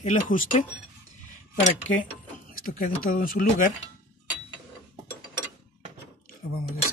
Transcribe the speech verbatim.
el ajuste para que esto quede todo en su lugar. Lo vamos a hacer.